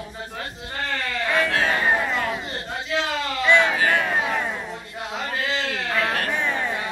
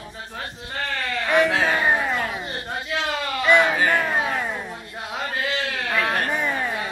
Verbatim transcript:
我的孙子们，早日得救。